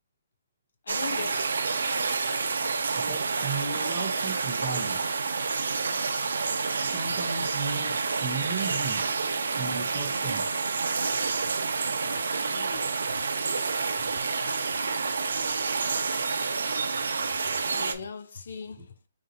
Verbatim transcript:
I don't get it. Okay, loyalty to value. Sometimes means easy in the short term. Loyalty